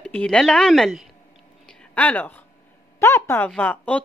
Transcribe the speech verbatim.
إلى العمل. Alors, papa va au